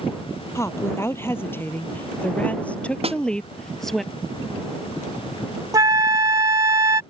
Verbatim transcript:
Hop, without hesitating, the rats took the leap, swam